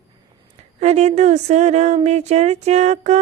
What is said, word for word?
अरे दूसरा में चर्चा का